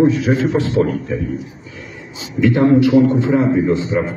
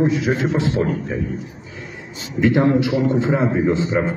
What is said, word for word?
Rzeczypospolitej. Witam członków Rady do spraw